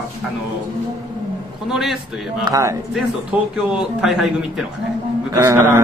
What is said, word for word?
あのこのレースといえば、はい、前走東京大敗組っていうのがね昔から